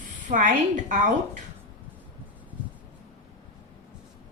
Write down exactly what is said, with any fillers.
find out